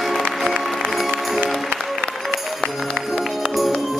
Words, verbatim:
(no speech)